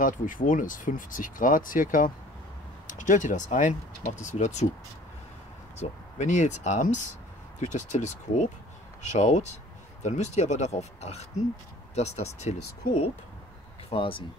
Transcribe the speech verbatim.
Grad, wo ich wohne, ist fünfzig Grad circa. Stellt ihr das ein, macht es wieder zu. So, wenn ihr jetzt abends durch das Teleskop schaut, dann müsst ihr aber darauf achten, dass das Teleskop quasi